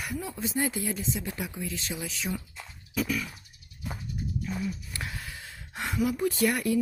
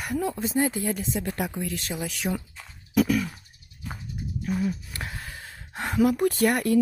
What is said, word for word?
Ну, ви знаєте, я для себе так вирішила, що, мабуть, я і